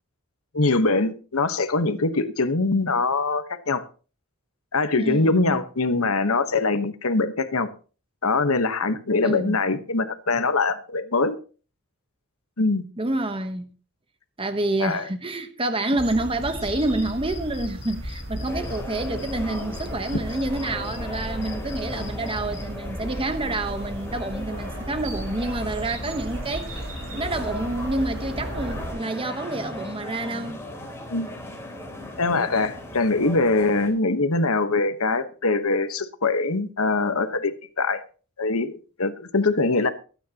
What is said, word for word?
Nhiều bệnh nó sẽ có những cái triệu chứng nó khác nhau, à, triệu chứng giống Ừm. nhau nhưng mà nó sẽ là những căn bệnh khác nhau. Đó, nên là Hải nghĩ là bệnh Ừm. này nhưng mà thật ra nó là bệnh mới. Ừm. Đúng rồi, tại vì À. cơ bản là mình hổng phải bác sĩ nên mình hổng biết mình không biết cụ thể được cái tình hình sức khỏe mình nó như thế nào á, thành ra mình cứ nghĩ là mình đau đầu thì mình sẽ đi khám đau đầu, mình đau bụng thì mình sẽ khám đau bụng. Nhưng mà thật ra có những cái nó đau bụng nhưng mà chưa chắc là do vấn đề ở bụng mà ra đâu. Ừm. Theo bạn là Trà nghĩ về nghĩ như thế nào về cái vấn đề về sức khỏe, ờ, ở thời điểm hiện tại? Tại vì, ờ, tức tức là nghĩa là